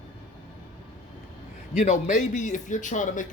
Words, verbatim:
You know, maybe if you're trying to make